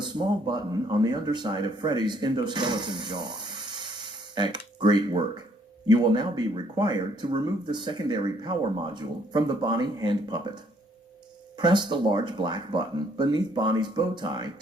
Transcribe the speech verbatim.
A small button on the underside of Freddy's endoskeleton jaw. Great work. You will now be required to remove the secondary power module from the Bonnie hand puppet. Press the large black button beneath Bonnie's bow tie